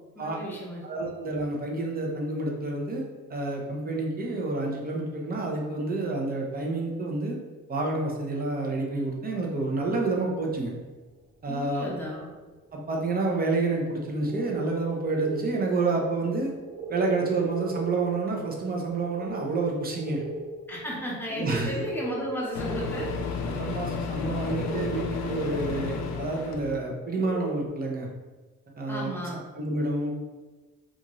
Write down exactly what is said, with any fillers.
ஆ நல்ல விஷயங்க. அதாவது இந்த நாங்க தங்கியிருந்த தங்குமிடத்திலிருந்து அ கம்பெனிக்கு ஒரு அஞ்சு கிலோமீட்டர் இருக்குன்னா, அதுக்கு வந்து அந்த டைமிங்க்கு வந்து வாகன வசதியெல்லாம் ரெடி பண்ணி குடுத்து, எங்களுக்கு ஒரு நல்ல விதமா போச்சுங்க. ஆ உண்மைதான். அப்ப பார்த்தீங்கன்னா, வேலையும் எனக்கு புடிச்சிருந்துச்சு. நல்ல விதமா போயிடுச்சு. எனக்கு ஒரு அப்ப வந்து வேலை கிடைச்சு ஒரு மாசம் சம்பளம் வாங்குனோம்னா, ஃபர்ஸ்ட் மாசம் சம்பளம் வாங்குனோம்னா, அவ்வளோ ஒரு குஷிங்க. என்ன செஞ்சீங்க முதல் மாச சம்பளத்த? முதல் மாசம் சம்பளம் வாங்கிட்டு வீட்டுக்கு ஒரு அதாவது இந்த பிடிமானம் இருக்குல்லங்க. ஆ ஆமா. தங்குமிடம்